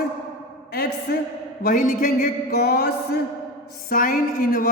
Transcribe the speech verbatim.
x, वही लिखेंगे cos sine inverse